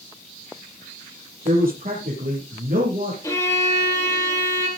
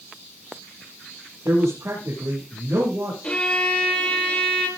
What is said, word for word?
There was practically no water.